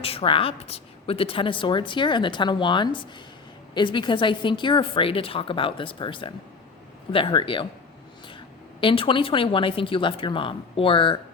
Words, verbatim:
trapped with the Ten of Swords here and the Ten of Wands is because I think you're afraid to talk about this person that hurt you. In twenty twenty-one, I think you left your mom, or